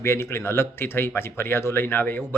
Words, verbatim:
બે નીકળીને અલગથી થઈ પાછી ફરિયાદો લઈને આવે એવું